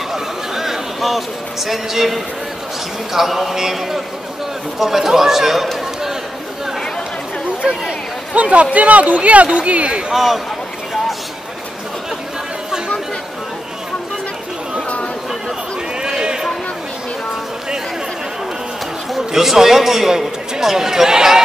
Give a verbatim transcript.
센짐 김강롱님 육 번 매트로 와주세요. 손 잡지마. 녹이야 녹이. 아. 삼 번 매트로 이상현님이랑 여수 웨이팅 김경란